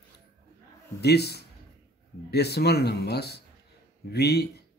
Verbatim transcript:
these decimal numbers we